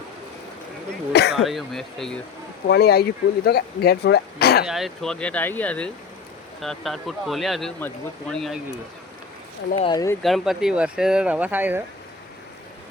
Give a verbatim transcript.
तो बहुत सारे जो मैच થઈ ગયો પાણી આવી ગયું ફૂલ તો ગેટ થોડા આ છ ગેટ આવી ગયા છે સાત સાત ફૂટ ખોલ્યા છે મજબૂત પાણી આવી ગયું અને હવે ગણપતિ વર્ષે નવા થાય છે